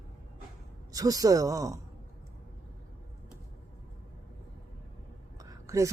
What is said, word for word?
줬어요.